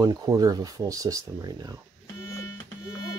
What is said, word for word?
One quarter of a full system right now.